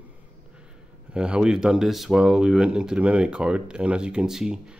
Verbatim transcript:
Uh, how we've done this, well, we went into the memory card, and as you can see,